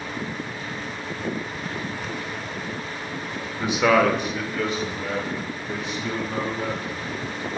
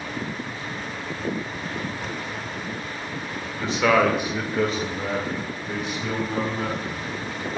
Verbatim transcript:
Besides, it doesn't matter. They still know that.